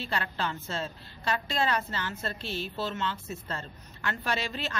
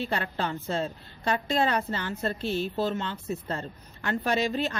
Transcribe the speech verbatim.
Correct answer. కరెక్ట్గా రాసిన ఆన్సర్కి four marks ఇస్తారు. And for every